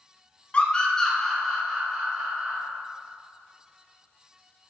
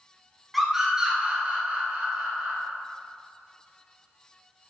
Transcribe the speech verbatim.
(no speech)